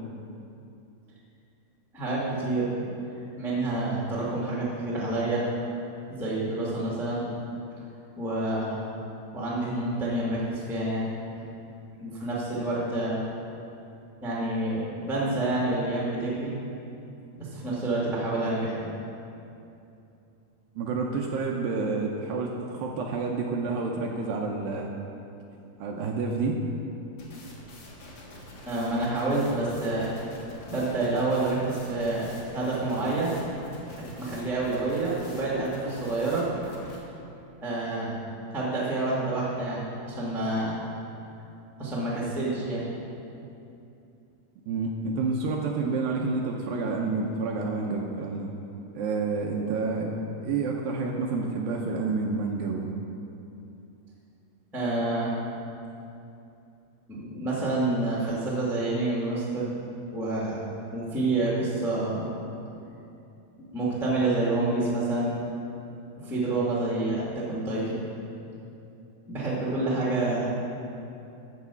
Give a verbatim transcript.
حاجات كتير، منها تراكم حاجات كتير عليّا، زي الدراسة مثلًا و وعندي هموم تانية مركّز فيها يعني، وفي نفس الوقت يعني بانسى يعني والأيام بتجري، بس في نفس الوقت باحاول أنجح يعني. ما جرّبتش طيب آه، تحاول تتخطى الحاجات دي كلّها وتركّز على ال على الأهداف دي؟ آآ ما أنا حاولت بس بابدأ الأول أركّز في هدف معيّن، مخلّيه أولوية، وباقي الأهداف الصغيّرة آآ هابدأ فيها واحدة، واحدة يعني عشان ما عشان ما أكسّلش يعني. إمم، أنت من الصورة بتاعتك باين عليك إن أنت بتتفرّج على أنمي وبتتفرّج على مانجا والكلام ده. آآ أنت إيه أكتر حاجات مثلًا بتحبها في الأنمي والمانجا و آآ م مثلًا فلسفة زي Enigma Master و وفي قصة مكتملة زي One Piece مثلًا، وفي دراما زي Attack on Titan. باحب كل حاجة